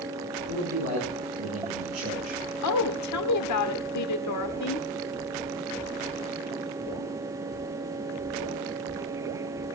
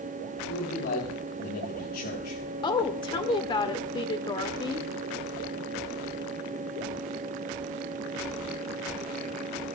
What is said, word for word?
What did you like in church? Oh, tell me about it, pleaded Dorothy.